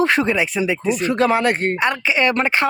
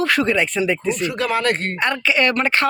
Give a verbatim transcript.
খুব সুখে রাখছেন দেখতেছি। সুখে মানে কি? আর মানে খাওয়া